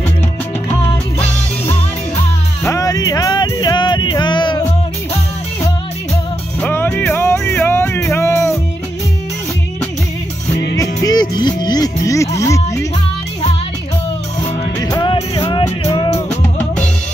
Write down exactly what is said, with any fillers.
Hari, hari, hari, ho. Hari, hari, hari, ho. Hari, hari, hari, ho.